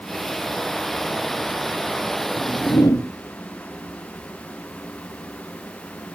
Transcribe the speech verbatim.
(no speech)